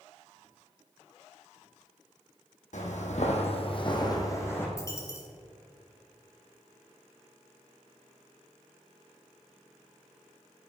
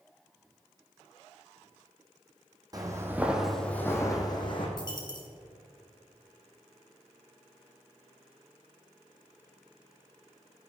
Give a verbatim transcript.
(no speech)